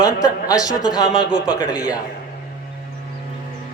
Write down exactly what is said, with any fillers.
तुरंत अश्वत्थामा को पकड़ लिया।